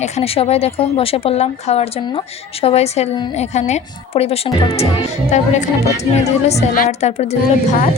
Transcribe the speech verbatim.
এখানে সবাই দেখো বসে পড়লাম খাওয়ার জন্য, সবাই এখানে পরিবেশন করছে। তারপরে এখানে প্রথমে দিয়ে দিল স্যালাড, তারপর দিয়ে দিল ভাত,